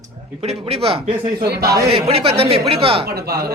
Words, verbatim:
இப்படி இப்படிப்பா இப்படிப்பா தம்பி இப்படிப்பா